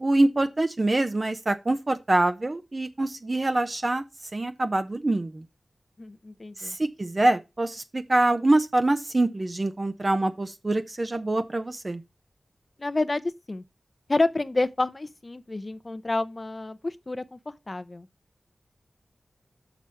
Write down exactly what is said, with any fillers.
O importante mesmo é estar confortável e conseguir relaxar sem acabar dormindo. Hum, entendi. Se quiser, posso explicar algumas formas simples de encontrar uma postura que seja boa para você. Na verdade, sim. Quero aprender formas simples de encontrar uma postura confortável.